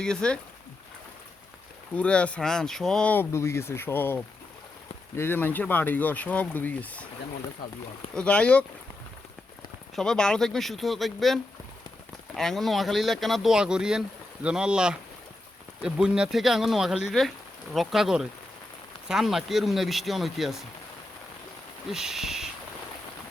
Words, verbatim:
গেছে পুরা সান সব ডুবে গেছে সব এই যে মানুষের বাড়ি ঘর সব ডুবে গেছে তো যাই হোক সবাই ভালো থাকবেন সুস্থ থাকবেন আর আঙুন নোয়াখালী কেনা দোয়া করিয়েন যেন আল্লাহ এই বন্যা থেকে আঙুন নোয়াখালীরে রক্ষা করে সান না কে রুম না বৃষ্টি অনেকে আছে ইস